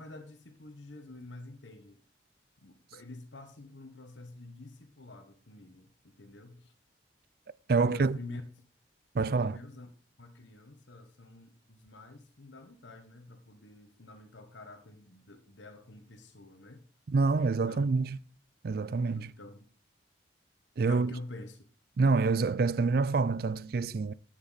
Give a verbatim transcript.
verdade, discípulos de Jesus, mas entende. Eles passem por um processo de discipulado comigo, entendeu? É o que... Os primeiros, Pode os falar. primeiros anos com a criança são os mais fundamentais, né? Para poder fundamentar o caráter de- dela como pessoa, né? Não, Então, exatamente. Exatamente. então, é o Eu, que eu penso. não, eu penso da mesma forma, tanto que assim,